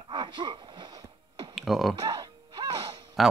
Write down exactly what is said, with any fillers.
Uh-oh. Ow.